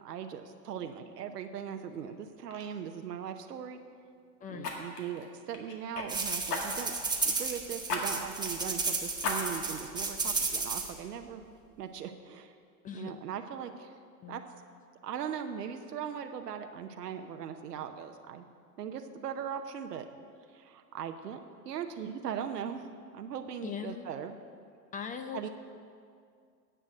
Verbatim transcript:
I just told him, like, everything. I said, you know, this is how I am. This is my life story. Mm. You can either accept me now, or I said, if you don't agree with this, you don't like me, you don't accept this plan, you can just never talk again. I was like, I never met you. You know, and I feel like that's, I don't know, maybe it's the wrong way to go about it. I'm trying it. We're going to see how it goes. I think it's the better option, but I can't guarantee it. I don't know. I'm hoping it Yeah. goes better. I How do hope you,